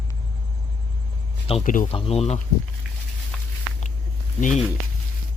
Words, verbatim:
ต้องไปดูฝั่งนู้นเนาะนี่